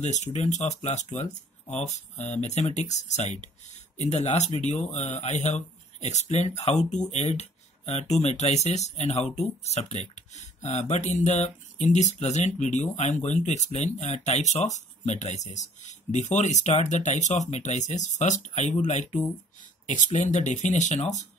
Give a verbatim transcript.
The students of class twelfth of uh, mathematics side. In the last video uh, I have explained how to add uh, two matrices and how to subtract, uh, but in the in this present video I am going to explain uh, types of matrices. Before I start the types of matrices, first I would like to explain the definition of